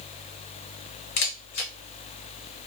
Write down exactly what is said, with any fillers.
(no speech)